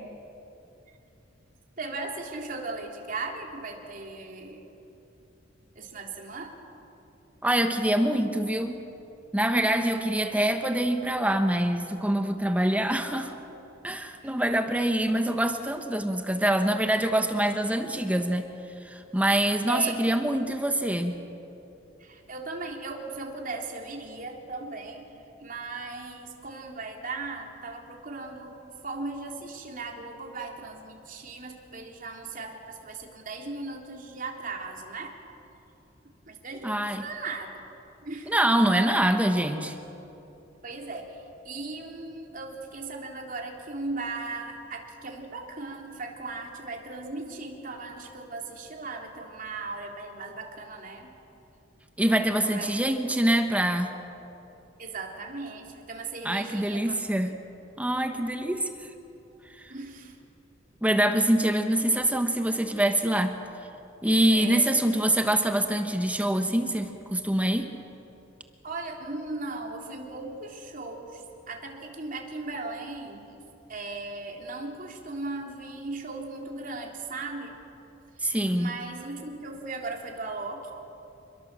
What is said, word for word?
Você vai assistir o show da Lady Gaga, que vai ter esse final de semana? Ah, eu queria muito, viu? Na verdade, eu queria até poder ir pra lá, mas como eu vou trabalhar, não vai dar pra ir. Mas eu gosto tanto das músicas delas. Na verdade, eu gosto mais das antigas, né? Mas, nossa, eu queria É, muito. E você? eu também, eu, se eu pudesse, eu iria também, mas como não vai dar, tava procurando formas de assistir, né? A Globo vai transmitir, mas eles já anunciaram que parece que vai ser com dez minutos de atraso, né? Mas dez minutos Ai, não é nada. não, não é nada, gente. Pois é. E hum, eu fiquei sabendo agora que um bar aqui que é muito bacana, que vai com arte, vai transmitir. Então acho que eu vou assistir lá, vai ter uma aula bem mais bacana, né? E vai ter Vai bastante ter. gente, né? Pra. Exatamente. Vai ter uma Ai, que cervejinha pra. delícia. Ai, que delícia. Vai dar pra sentir a mesma sensação que se você tivesse lá. E nesse assunto, É. você gosta bastante de show assim? Você costuma ir? Olha, não, eu fui em poucos shows. Até porque aqui, aqui em Belém é, não costuma vir shows muito grandes, sabe? Sim. Mas o último que eu fui agora foi do Alok.